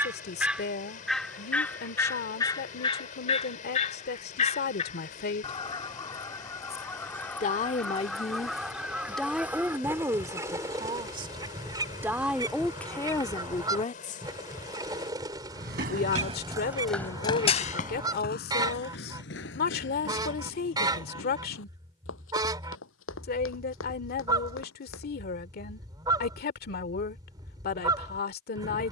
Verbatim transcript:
is despair, youth and chance led me to commit an act that decided my fate. Die, my youth, die all memories of the past, die all cares and regrets. We are not traveling in order to forget ourselves, much less for the sake of instruction. Saying that I never wish to see her again, I kept my word, but I passed the night